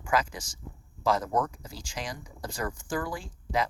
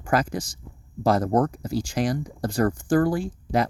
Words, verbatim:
Practice by the work of each hand. Observe thoroughly that